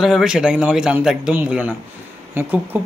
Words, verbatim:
Favourite সেটা কিন্তু আমাকে জানতে একদম ভুলো না। খুব খুব